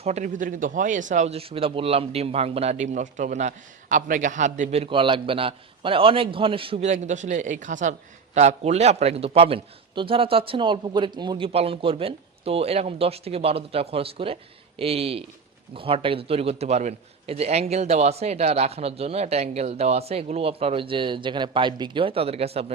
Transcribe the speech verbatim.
শর্টের ভিতরে কিন্তু হয়। এছাড়াও যে সুবিধা বললাম, ডিম ভাঙবে না, ডিম নষ্ট হবে না, আপনাকে হাত দিয়ে বের করা লাগবে না, মানে অনেক ধরনের সুবিধা কিন্তু আসলে এই খাঁচাটা করলে আপনারা কিন্তু পাবেন। তো যারা চাচ্ছেন অল্প করে মুরগি পালন করবেন, তো এরকম দশ থেকে বারো টাকা খরচ করে এই ঘরটা কিন্তু তৈরি করতে পারবেন। এই যে অ্যাঙ্গেল দেওয়া আছে, এটা রাখানোর জন্য একটা অ্যাঙ্গেল দেওয়া আছে, এগুলো আপনার ওই যে যেখানে পাইপ বিক্রি হয় তাদের কাছে আপনি